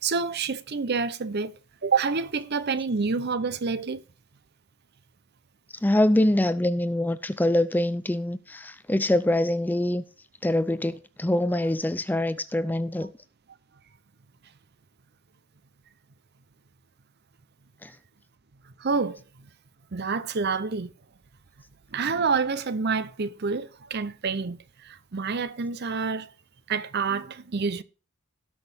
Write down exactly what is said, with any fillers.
So, shifting gears a bit, have you picked up any new hobbies lately? I have been dabbling in watercolor painting. It's surprisingly therapeutic, though my results are experimental. Oh, that's lovely. I have always admired people who can paint. My attempts are at art usually